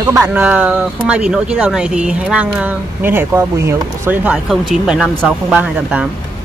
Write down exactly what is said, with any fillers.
Các bạn không may bị lỗi cái dầu này thì hãy mang liên hệ qua Bùi Hiếu số điện thoại không chín bảy năm sáu không ba hai tám tám.